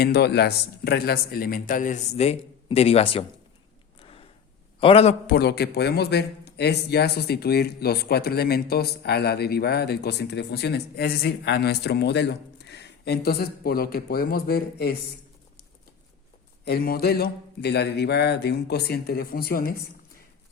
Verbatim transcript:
viendo las reglas elementales de derivación. Ahora lo, por lo que podemos ver es ya sustituir los cuatro elementos a la derivada del cociente de funciones, es decir, a nuestro modelo. Entonces, por lo que podemos ver es el modelo de la derivada de un cociente de funciones